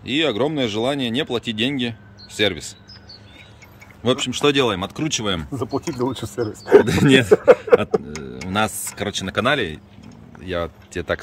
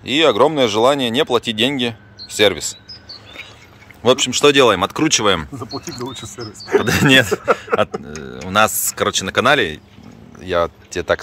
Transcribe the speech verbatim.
и огромное желание не платить деньги в сервис. В общем, что делаем? Откручиваем. Заплатить бы лучше сервис. Нет. От, у нас, короче, на канале, я тебе так